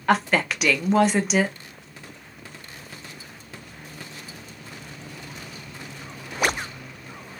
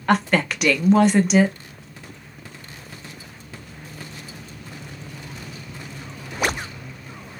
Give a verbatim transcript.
affecting, wasn't it?